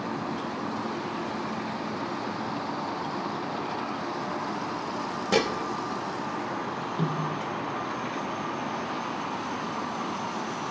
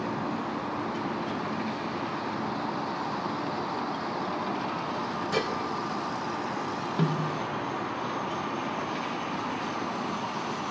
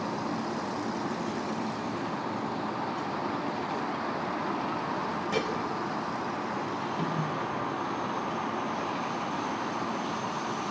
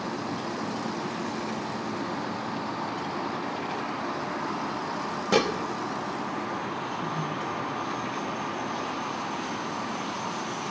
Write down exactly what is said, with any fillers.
(no speech)